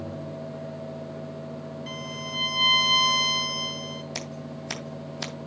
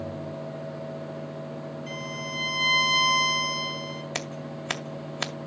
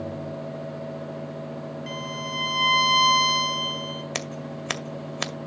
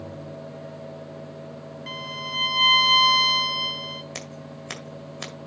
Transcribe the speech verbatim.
(no speech)